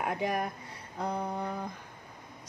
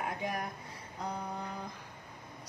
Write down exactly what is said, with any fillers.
ada uh,